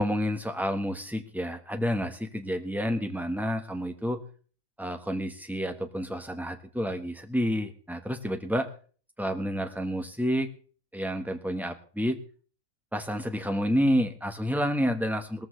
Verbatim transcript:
Ngomongin soal musik ya, ada nggak sih kejadian di mana kamu itu, eee, kondisi ataupun suasana hati itu lagi sedih, nah terus tiba-tiba setelah mendengarkan musik yang temponya upbeat, perasaan sedih kamu ini langsung hilang nih dan langsung berubah